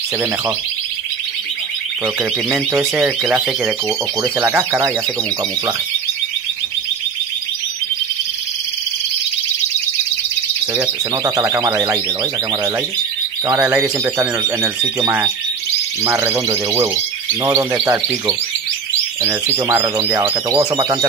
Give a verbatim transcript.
se ve mejor. Porque el pigmento ese es el que le hace que oscurece la cáscara y hace como un camuflaje. Se, ve, se nota hasta la cámara del aire, ¿lo veis? La cámara del aire. La cámara del aire siempre está en el, en el sitio más, más redondo del huevo. No donde está el pico. En el sitio más redondeado. Es que estos huevos son bastante